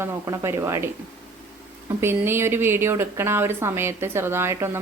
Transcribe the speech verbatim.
നോക്കുന്ന പരിപാടി. പിന്നെ ഈ ഒരു വീഡിയോ എടുക്കണ ആ ഒരു സമയത്ത് ചെറുതായിട്ടൊന്ന്